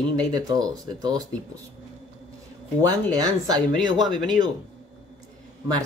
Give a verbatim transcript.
Hay de todos, de todos tipos. Juan Leanza, bienvenido Juan, bienvenido. Mar